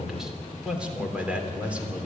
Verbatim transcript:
focused. Once more by that blessed